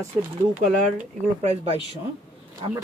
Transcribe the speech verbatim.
আছে blue colour, এগুলো price বাইশশো। আমরা